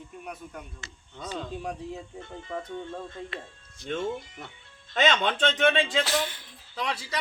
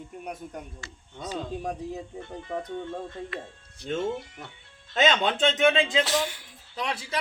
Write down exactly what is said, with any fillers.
સીપીમાં શું કામ જવું? સીપીમાં જઈએ તો પછી પાછું લવ થઈ જાય એવું. અહીંયા મોનચો થયો ને ક્ષેત્રો તમાર સીતા